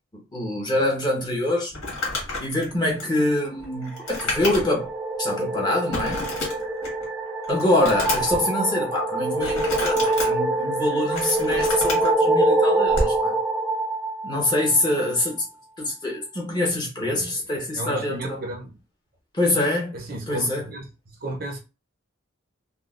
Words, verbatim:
os anos anteriores e ver como é que é correu e para estar preparado, não é? Agora, a questão financeira, pá, para mim vinha um, um valor em semestre são quatro mil e tal euros, pá. Não sei se, se, se, se, se tu conheces os preços, se tens isso é um está dentro. Grande. Pois é, assim, se pois compensa, é. Se compensa